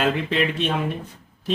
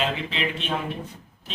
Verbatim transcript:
Salary paid की हमने।